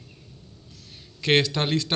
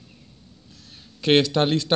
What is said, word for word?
que está lista